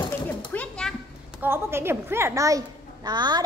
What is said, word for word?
cái điểm khuyết nhá. Có một cái điểm khuyết ở đây. Đó,